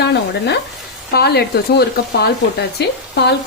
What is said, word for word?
ஆன உடனே பால் எடுத்து வச்சோம். ஒரு கப் பால் போட்டாச்சு. பால்